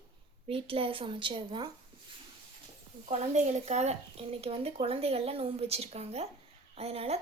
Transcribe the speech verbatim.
வீட்டில் சமைச்சது தான். குழந்தைகளுக்காக இன்றைக்கி வந்து குழந்தைகள்லாம் நோன்பு வச்சுருக்காங்க. அதனால்